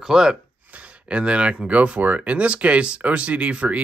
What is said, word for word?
clip, and then I can go for it. In this case, O C D for E